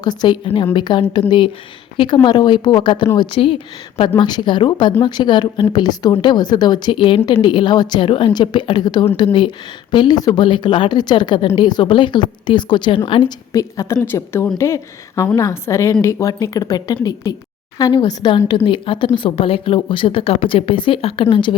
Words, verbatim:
Focus చెయ్యి అని అంబిక అంటుంది. ఇక మరోవైపు ఒక అతను వచ్చి పద్మాక్షి గారు పద్మాక్షి గారు అని పిలుస్తూ ఉంటే వసుధ వచ్చి ఏంటండి ఇలా వచ్చారు అని చెప్పి అడుగుతూ ఉంటుంది. పెళ్ళి శుభలేఖలు ఆర్డర్ ఇచ్చారు కదండి, శుభలేఖలు తీసుకొచ్చాను అని చెప్పి అతను చెప్తూ ఉంటే అవునా సరే అండి వాటిని ఇక్కడ పెట్టండి అని వసుధ అంటుంది. అతను శుభలేఖలు వసుధ కప్పు చెప్పేసి అక్కడి నుంచి